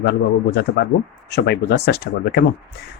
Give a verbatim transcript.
ভালোভাবে বোঝাতে পারবো, সবাই বোঝার চেষ্টা করবে। কেমন?